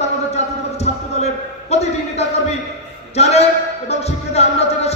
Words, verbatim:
বাংলাদেশ জাতীয়তাবাদী ছাত্র দলের প্রতিটি নেতা কর্মী জানে এবং শিক্ষিত আমরা যারা